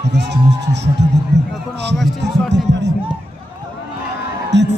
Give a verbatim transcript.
Augustine শটে দেখব এখন অগাস্টিন শট নিতে